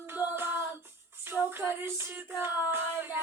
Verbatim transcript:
dolan çok karışık hale.